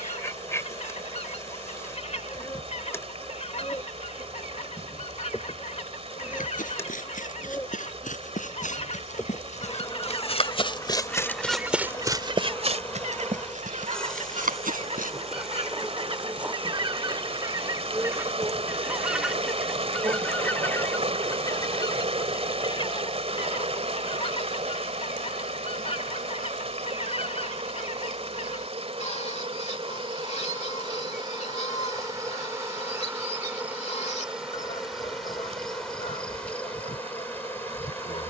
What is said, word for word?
(no speech)